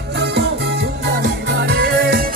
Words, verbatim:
(no speech)